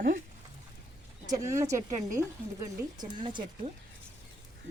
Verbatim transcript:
చిన్న చెట్టు అండి, ఇదిగోండి చిన్న చెట్టు.